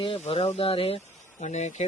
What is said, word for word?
ભરાવદાર है અને